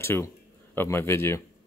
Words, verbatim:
two of my video.